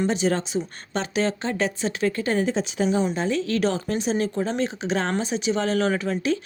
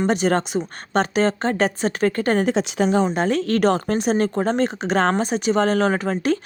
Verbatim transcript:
Number xerox, భర్త యొక్క death certificate అనేది ఖచ్చితంగా ఉండాలి. ఈ డాక్యుమెంట్స్ అన్నీ కూడా మీకు గ్రామ సచివాలయంలో ఉన్నటువంటి